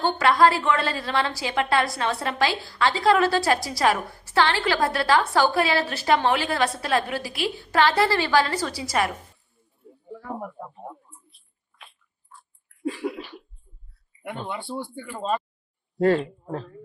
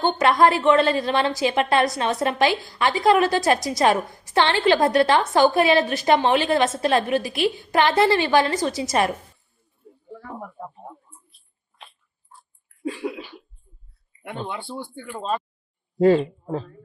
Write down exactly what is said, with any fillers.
ప్రహరీ గోడల నిర్మాణం చేపట్టాల్సిన అవసరంపై అధికారులతో చర్చించారు. స్థానికుల భద్రత సౌకర్యాల దృష్ట్యా మౌలిక వసతుల అభివృద్ధికి ప్రాధాన్యం ఇవ్వాలని సూచించారు.